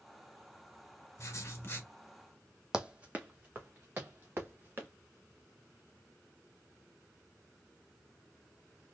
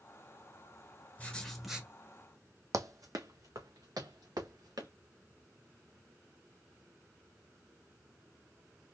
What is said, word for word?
(no speech)